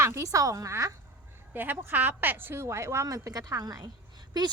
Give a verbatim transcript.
างที่สองนะเดี๋ยวให้พ่อค้าแปะชื่อไว้ว่ามันเป็นกระถางไหนพี่